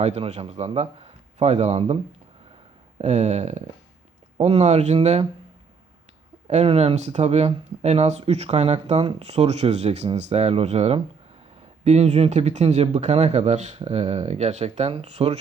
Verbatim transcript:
Aydın hocamızdan da faydalandım. Ee, onun haricinde en önemlisi tabii en az üç kaynaktan soru çözeceksiniz değerli hocalarım. Birinci ünite bitince bıkana kadar e, gerçekten soru